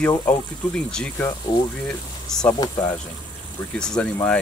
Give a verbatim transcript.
E ao, ao que tudo indica, houve sabotagem, porque esses animais